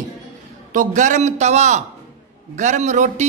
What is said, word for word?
तो गर्म तवा, गर्म रोटी